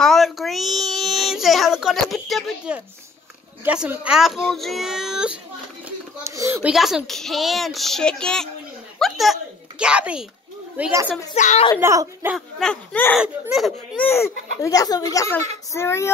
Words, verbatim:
Collard greens. They have a got some apple juice. We got some canned chicken. What the? Gabby! We got some salad. No, no, no, no, no, no. We got some, we got some cereal.